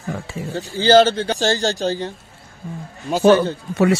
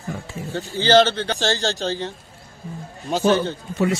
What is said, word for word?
ठीक है ये आड़ भी सही जाय चाहिए मत सही पुलिस